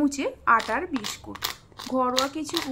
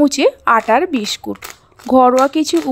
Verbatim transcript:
চামচে আটার বিস্কুট। ঘরোয়া কিছু